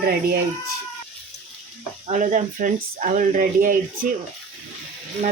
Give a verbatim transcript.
Ready ஆயிடுச்சு. அவ்வளோதான் friends, அவல் ரெடி ஆயிடுச்சு.